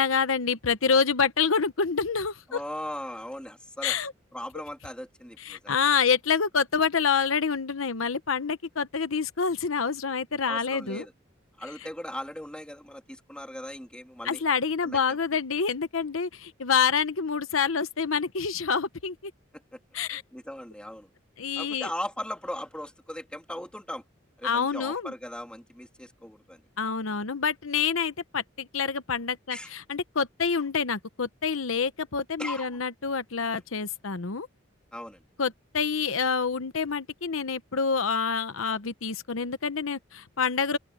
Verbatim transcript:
అలా గాదండి. ప్రతిరోజు బట్టలు కొనుక్కుంటున్నాం. ఓహ్! అవును. అస్సలు ప్రాబ్లమ్ అంతా అదొచ్చింది ఇప్పుడు ఆ! నిజంగా. ఎట్లాగో కొత్త బట్టలు ఆల్రెడీ ఉంటున్నాయి. మళ్ళీ పండగకి కొత్తగా తీసుకోవాల్సిన అవసరం అయితే అవసరం రాలేదు. లేదు. అడిగితే కూడా ఆల్రెడీ ఉన్నాయి గదా! మనం తీసుకున్నారు గదా! ఇంకేమి మళ్ళీ అసలు అడిగినా పండగకి బాగోదండి. ఎందుకంటే ఈ వారానికి మూడు సార్లొస్తాయి మనకి షాపింగ్. నిజమండి. అవును. కాకపోతే ఈ ఆఫర్‌లప్పుడు అప్పుడొస్తు కొద్దిగా టెంప్ట్ అవుతుంటాం. అరే! మంచి అవును. ఆఫర్ గదా! మంచి మిస్ చేసుకోకూడదని. అవునవును. బట్ నేనైతే పర్టిక్యులర్‌గా పండగ అంటే కొత్తయి ఉంటాయి నాకు. కొత్తయి లేకపోతే మీరన్నట్టు అట్లా చేస్తాను. అవునండి. కొత్తయి ఆహ్, ఉంటే మటికి నేనెప్పుడు ఆహ్, అవి తీసుకోను. ఎందుకంటే నేను పండగ రో